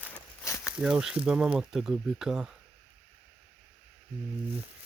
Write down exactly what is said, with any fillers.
Ja już chyba mam od tego byka. Hmm.